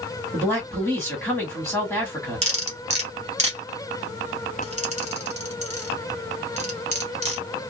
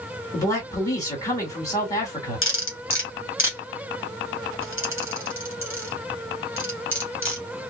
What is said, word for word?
The black police are coming from South Africa.